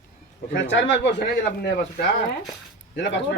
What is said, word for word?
চার মাস বয়স হয়ে গেল আপনি বাছুরটা? হ্যাঁ।